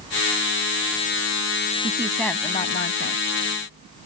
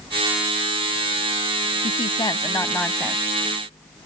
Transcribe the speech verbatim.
You see sense and not nonsense.